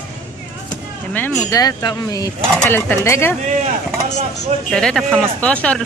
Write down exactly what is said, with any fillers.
تمام. وده طقم يتحط على الثلاجه، ثلاثة بخمستاشر